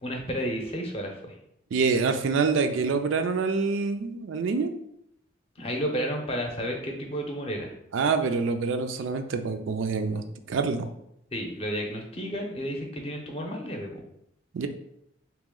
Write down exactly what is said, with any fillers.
Una espera de dieciséis horas fue. ¿Y eh, al final de qué lo operaron al, al niño? Ahí lo operaron para saber qué tipo de tumor era. Ah, pero lo operaron solamente para como diagnosticarlo. Sí, lo diagnostican y le dicen que tiene tumor más leve, po. Ya.